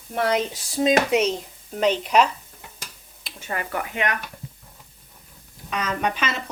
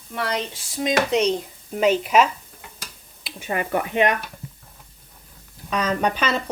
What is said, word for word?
my smoothie maker, which I've got here, and my pineapple